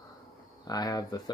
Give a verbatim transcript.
I have the